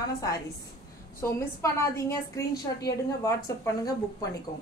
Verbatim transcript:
sarees. So miss பண்ணாதீங்க, screenshot எடுங்க, WhatsApp பண்ணுங்க, book பண்ணிக்கோங்க.